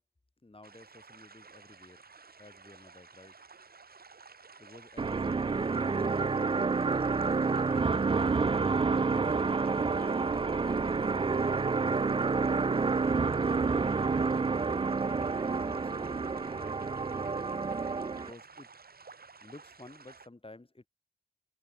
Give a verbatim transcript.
Nowadays social media is everywhere, as we all know that, right? Because every second there is a new update, every second there is a new news, every second there is a new uh, video, because it looks fun but sometimes it